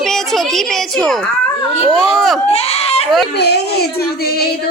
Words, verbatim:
পেয়েছো? কি পেয়েছো? ও